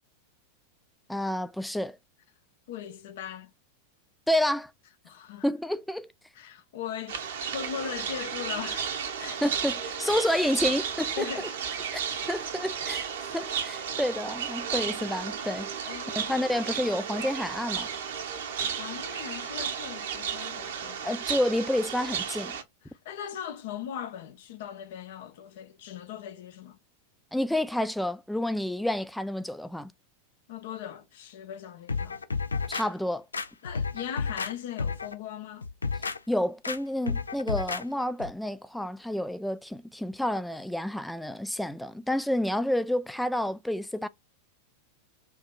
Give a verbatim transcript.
呃，不是。布里斯班。对了，我偷偷的借助了。搜索引擎。对的，嗯布里斯班，对，嗯他那边不是有黄金海岸嘛，黄金海岸是布里斯班还是？呃，就离布里斯班很近。哎，那像从墨尔本去到那边要坐飞，只能坐飞机是吗？你可以开车，如果你愿意开那么久的话，要多久？十个小时以上？差不多。那沿岸海岸线有风光吗？有嗯那个那个墨尔本那一块儿，它有一个挺挺漂亮的沿海岸的线的，但是你要是就开到布里斯班。